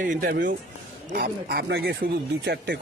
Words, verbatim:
interview আপনাকে শুধু দু চারটে